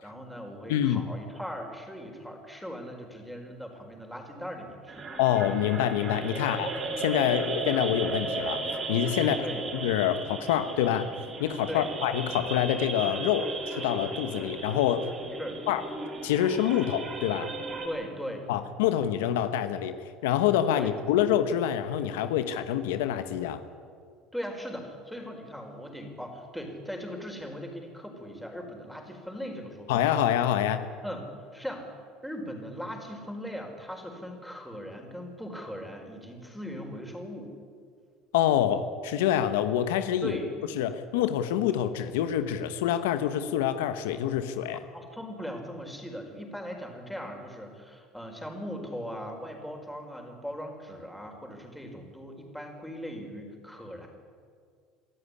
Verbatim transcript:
然后呢，我会烤一嗯。串儿，吃一串儿，吃完了就直接扔到旁边的垃圾袋儿里面去。哦，明白明白。你看啊，现在现在我有问题了。你现在说的是烤串儿，对吧？你烤串儿的对，话，你烤出来的这个肉吃到了肚子里，然后是，串儿其实是木头，对吧？对对，啊，木头你扔到袋子里，然后的话，你对。除了肉之外，然后你还会产生别的垃圾呀。对呀，是的，所以说你看，我得哦，对，在这个之前，我得给你科普一下日本的垃圾分类这个说法。好呀，好呀，好呀。嗯，是这样，日本的垃圾分类啊，它是分可燃跟不可燃以及资源回收物。哦，是这样的，我开始以为就对，是木头是木头，纸就是纸，塑料盖儿就是塑料盖儿，水就是水。它分不了这么细的，就一般来讲是这样，就是呃，像木头啊、外包装啊、这种包装纸啊，或者是这种，都一般归类于可燃。